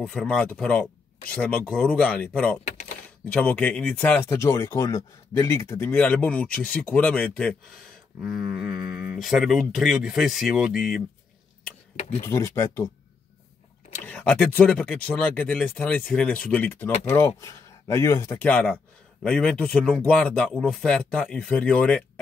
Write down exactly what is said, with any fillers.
confermato, però ci sarebbe ancora Rugani, però diciamo che iniziare la stagione con De Ligt, Demiral e Bonucci sicuramente mh, sarebbe un trio difensivo di, di tutto rispetto. Attenzione perché ci sono anche delle strane sirene su De Ligt, no? Però la Juve è stata chiara, la Juventus non guarda un'offerta inferiore